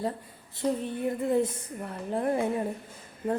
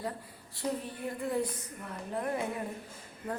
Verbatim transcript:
പക്ഷെ വീർത് കഴിച്ച് വളരെ വേദനയാണ്.